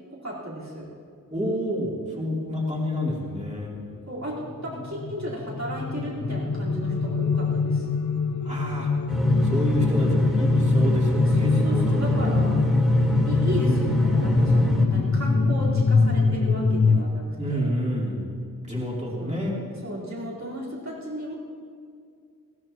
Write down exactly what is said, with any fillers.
ぽかったです。おお、そんな感じなんですね。そう、あと多分近所で働いてるみたいな感じの人が多かったです。ああ、そういう人たちもいそうですよね。そうそう、だからいいいですよね。なんかその何観光地化されてるわけではなくて、うんうん、地元のね、そう地元の人たちに